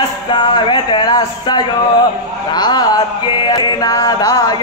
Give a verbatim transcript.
Hasta veterás yo, nadie